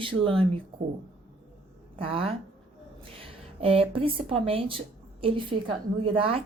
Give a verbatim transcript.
islâmico, tá? É, principalmente, ele fica no Iraque